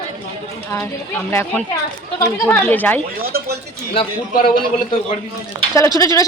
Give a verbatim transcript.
আর আমরা এখন উপর দিয়ে যাই। চলো ছোট ছোট